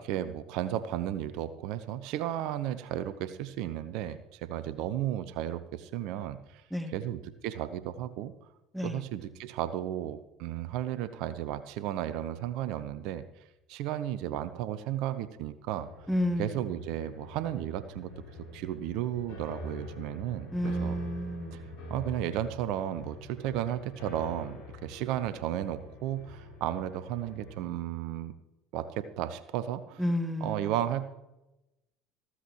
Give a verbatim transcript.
이렇게 뭐 간섭받는 일도 없고 해서 시간을 자유롭게 쓸 수 있는데 제가 이제 너무 자유롭게 쓰면 네. 계속 늦게 자기도 하고 또 네. 사실 늦게 자도 음 할 일을 다 이제 마치거나 이러면 상관이 없는데 시간이 이제 많다고 생각이 드니까 음. 계속 이제 뭐 하는 일 같은 것도 계속 뒤로 미루더라고요 요즘에는. 그래서 음. 아 그냥 예전처럼 뭐 출퇴근할 때처럼 이렇게 시간을 정해 놓고 아무래도 하는 게 좀 맞겠다 싶어서 어 음. 이왕 할